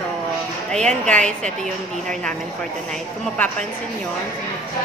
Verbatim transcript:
So, ayan guys, ito yung dinner namin for tonight. Kung mapapansin nyo,